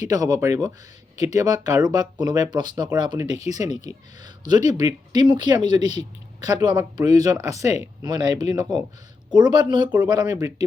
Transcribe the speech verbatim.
শিক্ষিত হ'ব পাৰিব। কেতিয়াবা কাৰোবাক কোনোবাই প্ৰশ্ন কৰা আপুনি দেখিছে নেকি? যদি বৃত্তিমুখী আমি যদি শিক্ষাটো আমাক প্ৰয়োজন আছে, মই নাই বুলি নকওঁ, ক'ৰবাত নহয় ক'ৰবাত আমি বৃত্তি